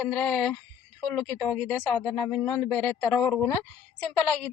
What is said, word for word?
ಅಂದರೆ full ಕಿತ್ತೋಗಿದೆ. So ಅದನ್ನು ಇನ್ನೊಂದು ಬೇರೆ ತರೋವರೆಗೂ ಸಿಂಪಲ್ಲಾಗಿ